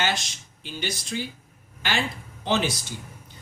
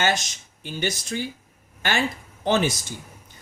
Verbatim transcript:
industry and honesty.